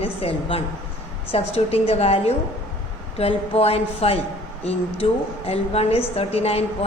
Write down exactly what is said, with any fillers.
is L one. Substituting the value twelve point five into L one is thirty-nine point five.